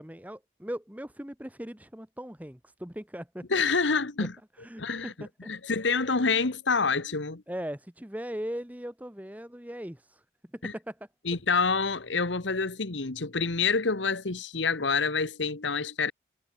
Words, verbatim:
Também. É o meu, meu filme preferido chama Tom Hanks, tô brincando. Se tem o Tom Hanks, tá ótimo. É, se tiver ele, eu tô vendo e é isso. Então, eu vou fazer o seguinte: o primeiro que eu vou assistir agora vai ser, então, A Espera.